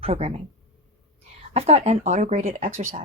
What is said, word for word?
Programming. I've got an auto-graded exercise